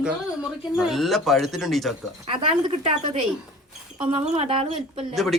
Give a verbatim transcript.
നല്ല പഴുത്തിട്ടുണ്ട് ഈ ചക്ക. അതാണ് ഇത് കിട്ടാത്തതേ. ഒന്നാമത് മടാള് വലിപ്പല്ല.